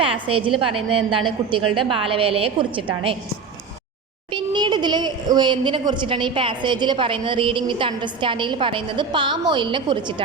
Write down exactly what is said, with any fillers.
പാസേജിൽ പറയുന്നത് എന്താണ്? കുട്ടികളുടെ ബാലവേലയെ കുറിച്ചിട്ടാണ്. പിന്നീട് ഇതിൽ എന്തിനെ കുറിച്ചിട്ടാണ് ഈ പാസേജിൽ പറയുന്നത്? റീഡിങ് വിത്ത് അണ്ടർസ്റ്റാൻഡിങ്ങിൽ പറയുന്നത് പാം ഓയിലിനെ കുറിച്ചിട്ടാണ്.